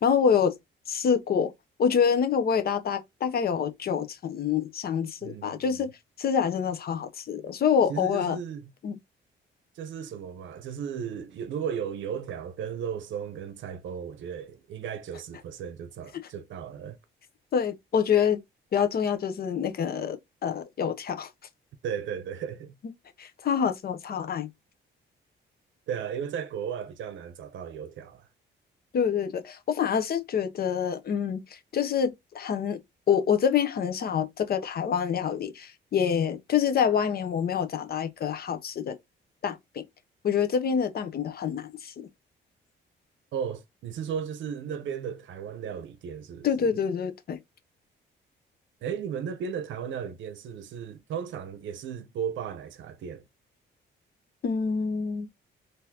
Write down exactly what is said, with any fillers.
然后我有试过，我觉得那个味道大大概有九成相似吧，就对，是吃起来真的超好吃的，所以我其实就偶尔是嗯就是什么嘛，就是有如果有油条跟肉松跟菜包，我觉得应该九十 percent 就到就到了。对，我觉得比较重要就是那个呃油条，对对对。超好吃，我超爱。对啊，因为在国外比较难找到油条啊。对对对，我反而是觉得，嗯，就是很，我我这边很少这个台湾料理，也就是在外面我没有找到一个好吃的蛋饼，我觉得这边的蛋饼都很难吃。哦，你是说就是那边的台湾料理店是不是？对对对对对，哎，你们那边的台湾料理店是不是通常也是波霸奶茶店？嗯。